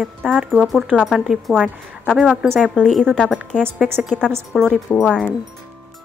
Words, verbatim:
sekitar dua puluh delapan ribuan, tapi waktu saya beli itu dapat cashback sekitar sepuluh ribuan.